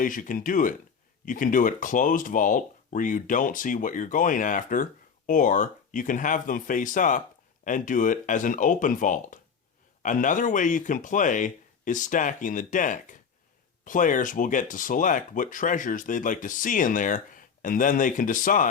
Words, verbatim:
ways you can do it. You can do it closed vault, where you don't see what you're going after, or you can have them face up and do it as an open vault. Another way you can play is stacking the deck. Players will get to select what treasures they'd like to see in there, and then they can decide